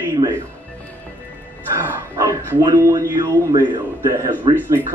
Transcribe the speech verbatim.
Email. I'm a twenty-one year old male that has recently